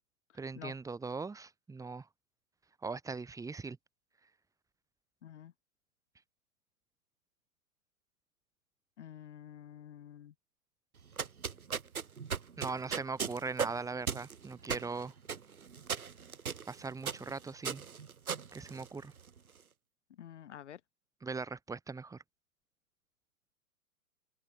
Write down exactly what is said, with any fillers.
No. Prendiendo dos, no. Oh, está difícil. Mm, mm, No, no se me ocurre nada, la verdad. No quiero pasar mucho rato sin que se me ocurra. mm, a ver. Ve la respuesta mejor.